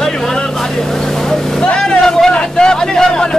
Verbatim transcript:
ايوه انا ارضى عليك. انا بقول عداك